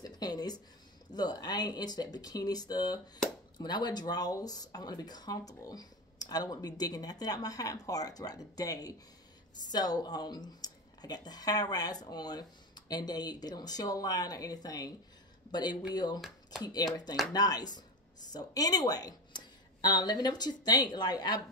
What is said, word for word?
the panties. Look, I ain't into that bikini stuff. When I wear drawers, I want to be comfortable. I don't want to be digging nothing out my hind part throughout the day. So, um, I got the high rise on, and they, they don't show a line or anything, but it will keep everything nice. So, anyway, um, let me know what you think. Like, I